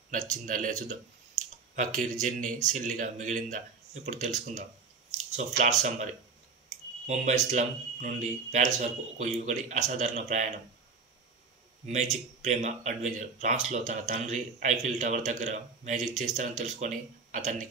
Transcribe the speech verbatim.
నచ్చిందా లేదా చూద్దాం. వకీల్ జెన్నీ సిల్లిగా మిగిలిందా ఇప్పుడు తెలుసుకుందాం. So plot summary. Mumbai slum నుండి ప్యారిస్ వరకు ఒక యువకుడి అసాధారణ ప్రయాణం. మ్యాజిక్ ప్రేమ అడ్వెంచర్. ఫ్రాన్స్లో తన తండ్రి ఐఫిల్ టవర్ దగ్గర మ్యాజిక్ చేస్తారని తెలుసుకొని అతన్ని